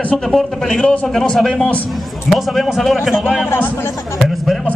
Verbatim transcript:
Es un deporte peligroso que no sabemos, no sabemos a la hora que nos vayamos, pero esperemos